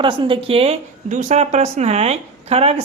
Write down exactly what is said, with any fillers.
प्रश्न देखिए, दूसरा प्रश्न है खड़ग